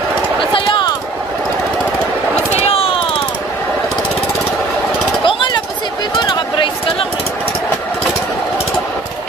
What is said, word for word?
Masaya! Masaya! Ikaw nga lang, pasipil ko, naka-brace ka lang eh.